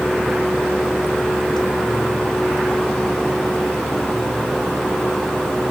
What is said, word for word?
(no speech)